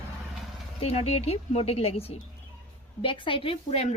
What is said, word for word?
तीनोटी एठी बोटिक लगी back side रे पूरा